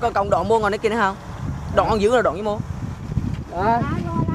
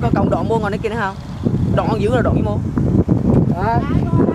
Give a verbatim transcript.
Có cộng đoạn mua ngoài này kia nữa không? Đoạn giữ là đoạn với mua. Đó.